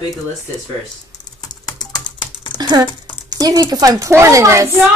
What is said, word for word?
big the list is first. See if you can find porn oh in this. God.